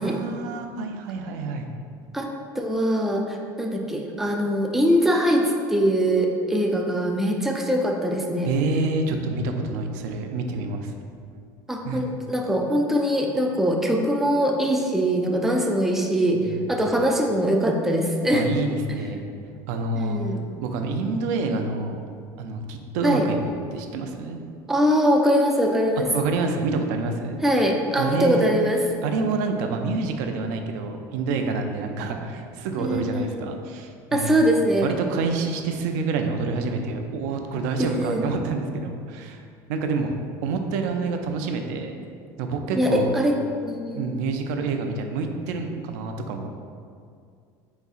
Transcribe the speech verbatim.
ああ、はいはいはいはい。あとは、なんだっけ、あの、イン・ザ・ハイツっていう映画がめちゃくちゃ良かったですね。あ、ほん、なんか本当になんか曲もいいし、なんかダンスもいいし、あと話も良かったです。うん。はい。ああ、わかります、わかりまあ、わす。かります。見たことあります？はい。あ、見たことああれ、ります。あれもなんか、まあ、ミュージカルではないけど、インド映画なんで、なんかすぐう踊るじゃないですん。か。あ、で、そうですね。割と開始してすぐぐらいに踊り始めて、おお、これ大丈夫かって思ったんですけど、なんかでも、思ったよりあの映画楽しめて、でも僕いや、え、結構、あれ、うん、ミュージカル映画みたいなの向いてるんかなとかも